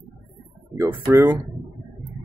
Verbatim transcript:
Go through.